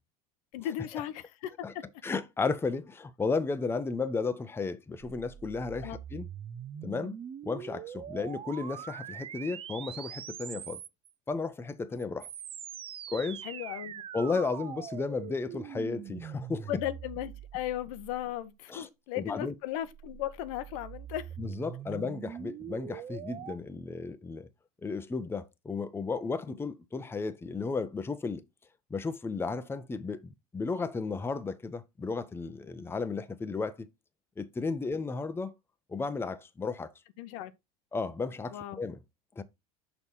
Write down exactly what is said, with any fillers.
أنت دي مش عاج عارفة ليه؟ والله بجد أنا عندي المبدأ ده طول حياتي، باشوف الناس كلّها رايحة آه. فين تمام، وأمشي عكسهم، لإن كل الناس رايحة في الحتّة ديّة، فهُم سابوا الحتّة التانية فاضية، فأنا أروح في الحتّة التانية براحتي، كويس؟ حلو أوي ده. والله العظيم بُصّي ده مبدئي طول حياتي هو والله. ده اللي ماشي أيوه بالضبط، لقيت الناس وبعدين كلّها في طِب قُلت أنا هاخلع من طِب. بالضبط، أنا بانجح ب بانجح فيه جدًا ال ال الأسلوب ده، و وب واخده طول طول حياتي، اللي هو باشوف ال باشوف اللي عارفة أنتِ ب بلغة النهارده كده، بلغة ال العالم اللي إحنا فيه دلوقتي، الtrend إيه النهارده وباعمل عكسه، باروح عكسه. هتمشي عكسه، آه، بامشي عكسه واو! تمامًا. ت